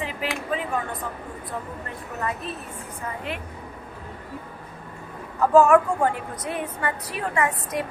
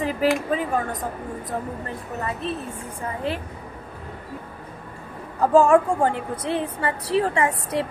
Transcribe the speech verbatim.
यसरी बेन्ड पनि गर्न सक्नुहुन्छ मुभमेन्टको लागि इजी छ है। अब अर्को भनेको चाहिँ यसमा थ्रीवटा स्टेप